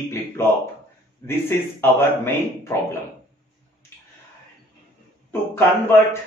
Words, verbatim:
flip-flop. This is our main problem. To convert